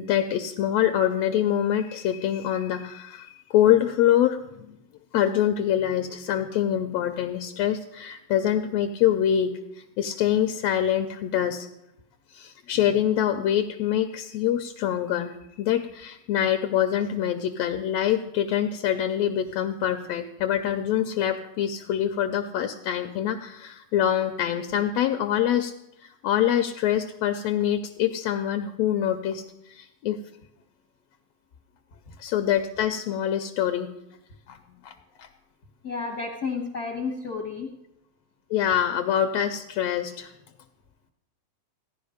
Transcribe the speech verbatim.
That small ordinary moment sitting on the cold floor, Arjun realized something important. Stress doesn't make you weak, staying silent does. Sharing the weight makes you stronger. That night wasn't magical. Life didn't suddenly become perfect, but Arjun slept peacefully for the first time in a long time. Sometimes all a, all a stressed person needs is someone who noticed. If so, that's the small story. Yeah, that's an inspiring story. Yeah, about a stressed.